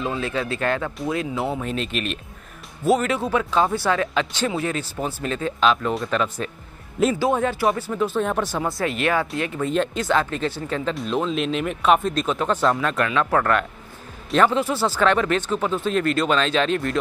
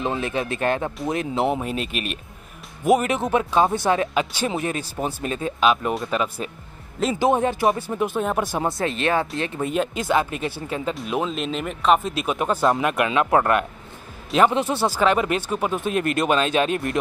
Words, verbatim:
Loan लेकर दिखाया था पूरे नौ महीने के लिए। वो वीडियो के ऊपर काफ़ी सारे अच्छे मुझे रिस्पांस मिले थे आप लोगों की तरफ से। लेकिन दो हज़ार चौबीस में दोस्तों यहाँ पर समस्या ये आती है कि भैया इस एप्लीकेशन के अंदर लोन लेने में काफ़ी दिक्कतों का सामना करना पड़ रहा है। यहाँ पर दोस्तों सब्सक्राइबर बेस के ऊपर दोस्तों ये वीडियो बनाई जा रही है। वीडियो